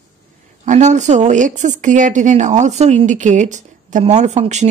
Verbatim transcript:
And also excess creatinine also indicates the malfunctioning